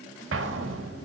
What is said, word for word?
(no speech)